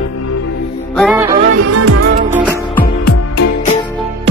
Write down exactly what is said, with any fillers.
Where are you now?